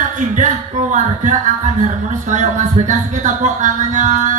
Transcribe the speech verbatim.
Indah keluarga akan harmonis kayak Mas Bekas. Kita tepuk tangannya.